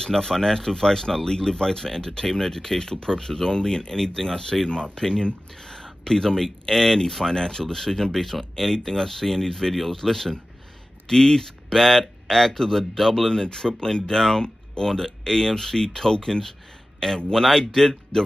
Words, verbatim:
It's not financial advice, not legal advice, for entertainment, educational purposes only, and anything I say is my opinion. Please don't make any financial decision based on anything I say in these videos. Listen, these bad actors are doubling and tripling down on the A M C tokens. And when I did the